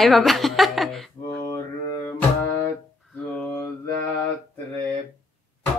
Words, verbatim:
Hai papà.